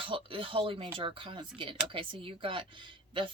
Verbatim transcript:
Holy Major Arcanas again. Okay, so you've got the